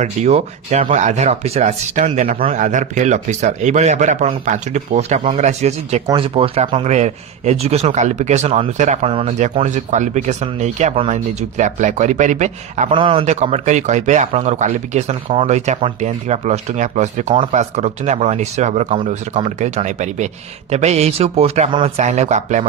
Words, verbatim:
do then आप आधार officer assistant then आप आधार field officer यही भाव में आप पांचटी पोस्ट आपंकर आसी अच्छे जेकोसी पोस्ट आपंकर एजुकेशनल क्वालिफिकेशन अनुसार आपने जेकोसी क्वालिफिकेशन नहीं कि आपने नियुक्ति अप्लाई करेंगे आपने कमेंट करें कहे आपंकर क्वालिफिकेशन कौन रही है आप टेन्थ कि प्लस टू कि प्लस थ्री कौन पास कर निश्चय भाव में कमेंट बॉक्स में कमेंट कर जन पारे तेज यही सब पोस्ट आप चाहिए अप्लाई